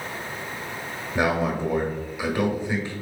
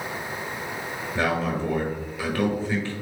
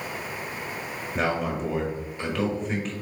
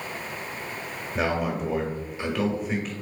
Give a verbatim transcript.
Now, my boy, I don't think